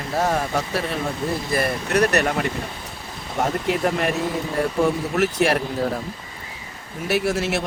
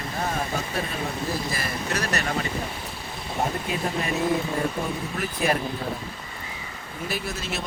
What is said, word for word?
பக்தர்கள் வந்து இங்கே கிருதட்டை எல்லாம் அடிப்பாங்க. அப்போ அதுக்கேற்ற மாதிரி இந்த இப்போ வந்து குளிர்ச்சியாக இருக்கும் இந்த இடம். இன்றைக்கு வந்து நீங்கள்